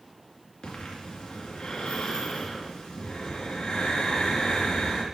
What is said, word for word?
(no speech)